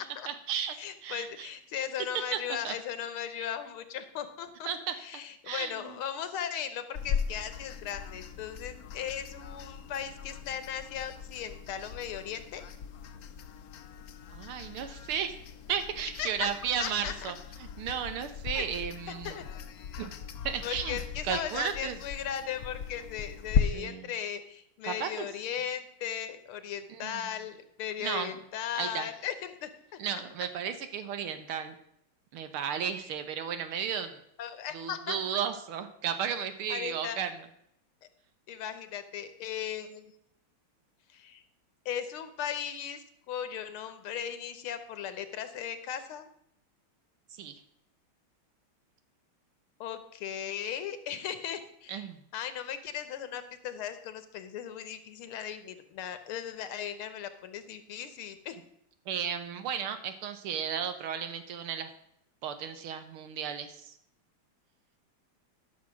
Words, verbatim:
Pues sí, eso no me ayuda, eso no me ayuda mucho. Bueno, vamos a leerlo porque es que Asia es grande. Entonces, es un país que está en Asia Occidental o Medio Oriente. Ay, no sé. Geografía marzo. No, no sé. Eh... Porque es que esa Asia es muy grande porque se, se divide entre Medio Oriente, Oriental, Medio no, Oriental. No, me parece que es oriental. Me parece, pero bueno, medio du- dudoso. Capaz que me estoy equivocando. Imagínate. Eh, es un país cuyo nombre inicia por la letra C de casa. Sí. Ok. Ay, no me quieres dar una pista, sabes, con los países es muy difícil adivinar, adivinar, me la pones difícil. Eh, bueno, es considerado probablemente una de las potencias mundiales.